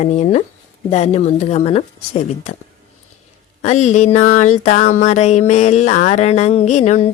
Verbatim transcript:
అన్న దాన్ని ముందుగా మనం సేవిద్దాం. అల్లినాళ్ తామరై మేల్ ఆరణంగి నుండి